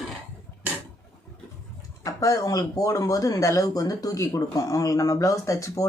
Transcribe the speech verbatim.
அப்போ உங்களுக்கு போடும்போது இந்த அளவுக்கு வந்து தூக்கி கொடுக்கும். உங்களுக்கு நம்ம ப்ளவுஸ் தைச்சி போட்டு